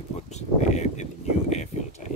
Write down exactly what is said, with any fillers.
put the, air, the new air filter in.